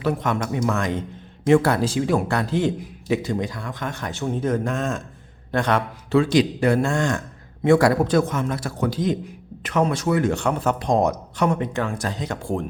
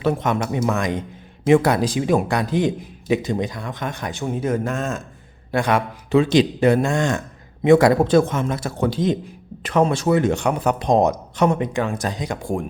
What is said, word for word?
ต้นความรักใหม่ๆมีโอกาสในชีวิตของการที่เด็กถือไม้เท้าค้าขายช่วงนี้เดินหน้านะครับธุรกิจเดินหน้ามีโอกาสได้พบเจอความรักจากคนที่เข้ามาช่วยเหลือเข้ามาซัพพอร์ตเข้ามาเป็นกำลังใจให้กับคุณ